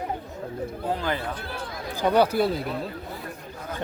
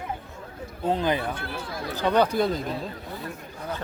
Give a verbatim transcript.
on aya. Sabah gelmeyken de.